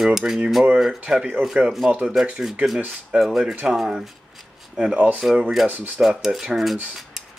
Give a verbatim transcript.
We will bring you more tapioca maltodextrin goodness at a later time. And also we got some stuff that turns